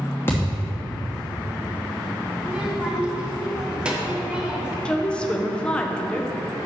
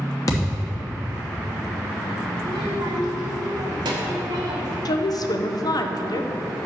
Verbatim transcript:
Can we swim or fly, Wonder?